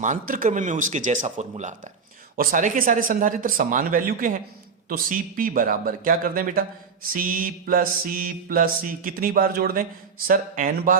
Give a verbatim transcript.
समांतर क्रम में उसके जैसा फॉर्मूला आता है और सारे के सारे संधारित्र समान वैल्यू के हैं, तो Cp बराबर क्या कर दें बेटा, C प्लस सी प्लस सी, कितनी बार जोड़ दें सर, n बार